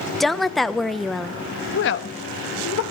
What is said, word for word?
Don't let that worry you, Ellie. Well,